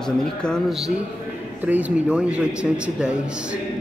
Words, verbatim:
americanos e três milhões oitocentos e dez